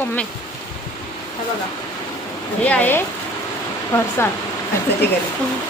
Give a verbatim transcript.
Mummy हे बघा हे आहे फरसाण.